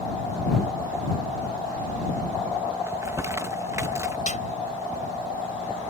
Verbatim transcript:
(no speech)